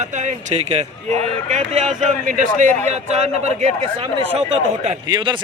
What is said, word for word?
आता है। ठीक है, ये कायद-ए-आज़म इंडस्ट्रियल एरिया चार नंबर गेट के सामने शौकत होटल, ये उधर से